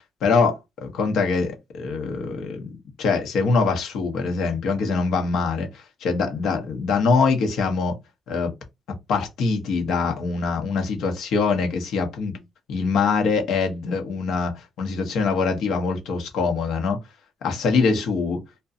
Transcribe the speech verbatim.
Però eh, conta che, eh, cioè, se uno va su, per esempio, anche se non va a mare, cioè da, da- da noi che siamo eh, p- partiti da una, una situazione che sia appunto il mare ed una, una situazione lavorativa molto scomoda, no? A salire su.